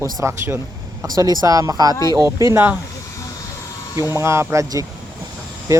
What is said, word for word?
construction. Actually sa Makati open na yung mga project. Pero